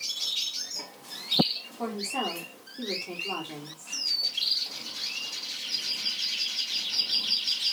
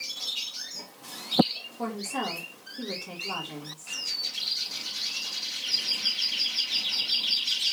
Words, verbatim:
For himself, he would take lodgings.